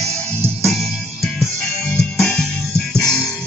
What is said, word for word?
(no speech)